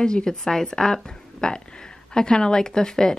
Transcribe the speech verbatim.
You could size up, but I kind of like the fit